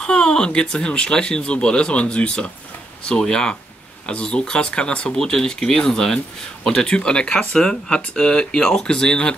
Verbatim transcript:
und geht so hin und streichelt ihn so, boah, das ist aber ein Süßer. So, ja. Also so krass kann das Verbot ja nicht gewesen sein. Und der Typ an der Kasse hat äh, ihn auch gesehen und hat